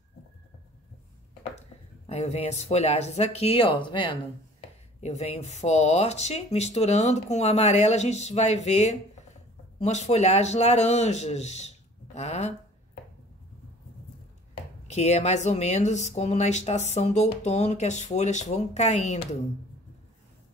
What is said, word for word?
Aí eu venho as folhagens aqui, ó, tá vendo? Eu venho forte, misturando com o amarelo, a gente vai ver umas folhagens laranjas, tá? Que é mais ou menos como na estação do outono, que as folhas vão caindo.